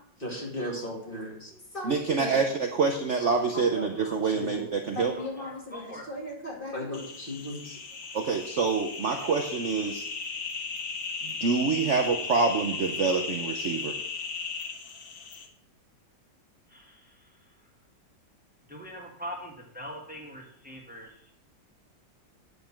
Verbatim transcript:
Does she get so curious? Nick, can I ask you that question that Lavi said in a different way and maybe that can help? Okay, so my question is, do we have a problem developing receiver? Do we have a problem developing receivers?